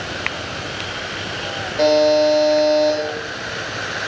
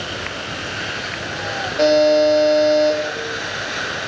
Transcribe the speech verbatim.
(no speech)